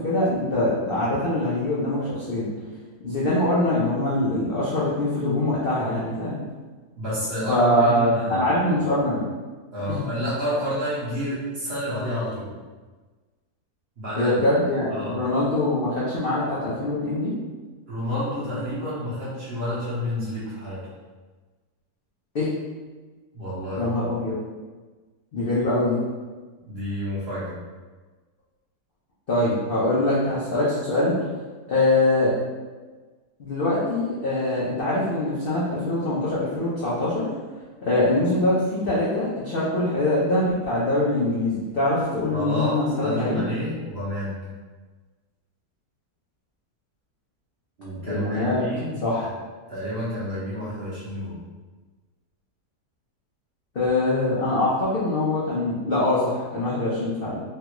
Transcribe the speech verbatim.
كده أنت عادةً اللي هييجي قدامك شخصين، زيدان وأرنا اللي هُم ال الأشهر اتنين في الهجوم وقتها يعني فاهم؟ بس ار فأنا عارف إنه مش أرنولد. اه لا، ار ار تسعة جه السنه اللي بعديها على طول إيه ده بعدها. بجد يعني اه رونالدو ما خدش معانا بتاعة ألفين واتنين دي؟ رونالدو تقريبا ما خدش ولا تشامبيونز ليج في حياته. إيه! يا والله. نهار أبيض! دي غريبة أوي دي. دي مفاجأة. طيب هاقول لك هاسألك سؤال آآ دلوقتي آآ أنت عارف إن في سنة ألفين وتمنتاشر، ألفين وتسعتاشر آآ الموسم دوّة فيه تلاتة اتشاركوا الحذاء الذهبي بتاع الدوري الإنجليزي، تعرف تقول لي مين هُم صلاح التلات ساديو لعيبة؟ ماني ومان. وكانوا معاك جايبين صح. تقريبا كانوا جايبين واحد وعشرين جون. آآ أنا أعتقد إن هو كان لأ آه صح، كان واحد وعشرين فعلًا.